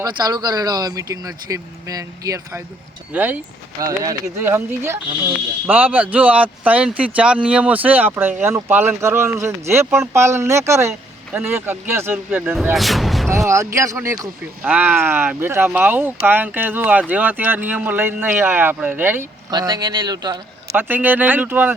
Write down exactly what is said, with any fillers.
આપણે ચાલુ કરેડો હવે મીટિંગ નો છે મેન ગિયર ફાયદો રાઈ હા કીધું સમજી ગયા બરાબર જો આ ત્રણ થી ચાર નિયમો છે આપણે એનું પાલન કરવાનું છે જે પણ પાલન ન કરે એને એક અગિયારસો રૂપિયા દંડ રાખે હા અગિયારસો ને એક રૂપિયો હા બેટા માવું કારણ કે જો આ જેવા તેવા નિયમો લઈને નહીં આયા આપણે રેડી પતંગે નહીં લૂંટવાના પતંગે નહીં લૂંટવાના